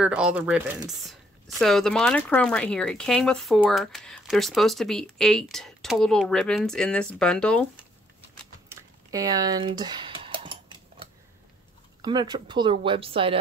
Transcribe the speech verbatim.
all the ribbons. So the monochrome right here, it came with four. There's supposed to be eight total ribbons in this bundle. And I'm going to pull their website up.